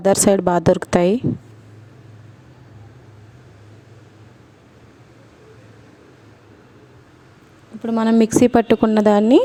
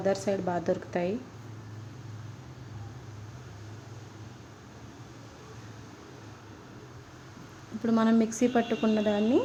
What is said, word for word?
Other side బాగా దొరుకుతాయి. ఇప్పుడు మనం మిక్సీ పట్టుకున్న దాన్ని